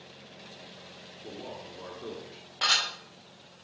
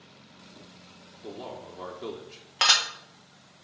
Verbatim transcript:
for one of our village.